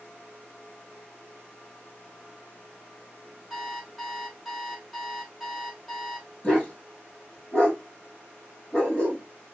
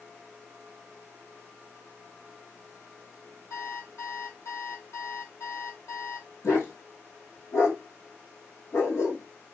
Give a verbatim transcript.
(no speech)